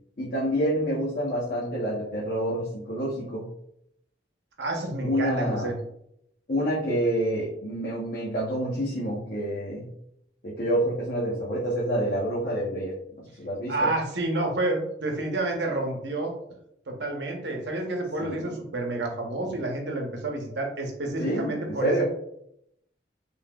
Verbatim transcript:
Y también me gustan bastante las de terror psicológico. Ah, esas me encantan, Una, José. una que me, me encantó muchísimo, que, que yo creo que es una de mis favoritas, es la de La Bruja de Blair. No sé si la has visto. Ah, sí, no, fue, definitivamente rompió totalmente. ¿Sabías que ese pueblo le hizo Sí. súper mega famoso y la gente lo empezó a visitar ¿Sí? específicamente ¿En por eso? serio?